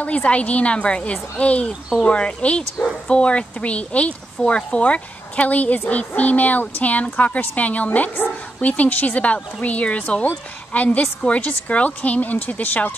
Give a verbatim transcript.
Kelly's I D number is A four eight four three eight four four. Kelly is a female tan Cocker Spaniel mix. We think she's about three years old, and this gorgeous girl came into the shelter